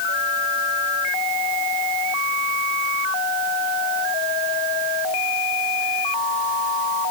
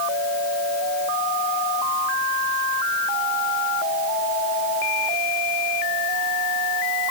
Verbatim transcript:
(no speech)